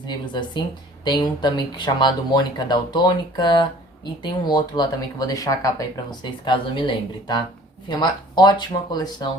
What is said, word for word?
livros assim. Tem um também chamado Mônica Daltônica. E tem um outro lá também que eu vou deixar a capa aí pra vocês, caso eu me lembre, tá? Enfim, é uma ótima coleção.